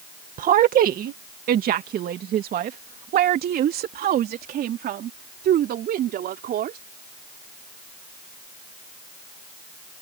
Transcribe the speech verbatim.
"Party!" ejaculated his wife. "Where do you suppose it came from? Through the window, of course."